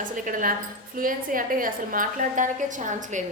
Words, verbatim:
అసలు ఇక్కడ ఫ్లూయెన్సీ అంటే అసలు మాట్లాడడానికే ఛాన్స్ లేదు.